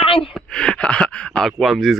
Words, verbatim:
Aku am zis